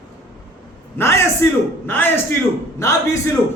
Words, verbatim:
నా ఎస్సీలు, నా ఎస్టీలు, నా బీసీలు,